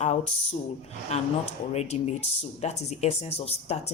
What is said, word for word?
out soul and not already made soul. That is the essence of starting